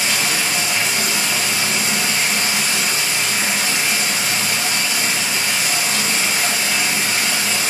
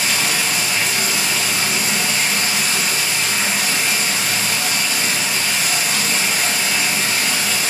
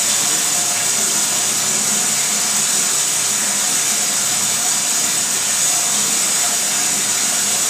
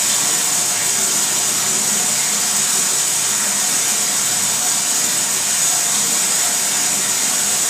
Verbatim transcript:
(no speech)